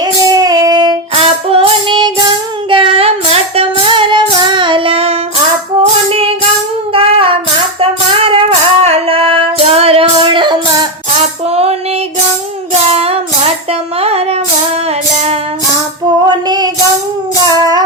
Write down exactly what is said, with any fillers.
રે આપો ને ગંગા માત મારા વાલા આપો ને ગંગા માત મારા વાલા ચરણમાં આપો ને ગંગા માત મારા વાલા આપો ને ગંગા